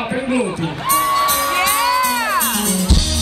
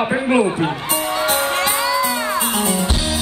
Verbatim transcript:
เป็นโลจิ